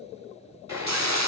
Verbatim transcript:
(no speech)